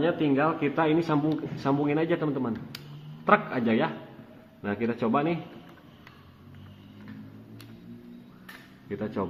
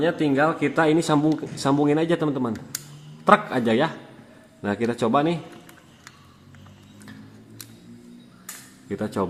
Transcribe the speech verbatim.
Tinggal kita ini sambung sambungin aja teman-teman, truk aja ya. Nah kita coba nih, kita coba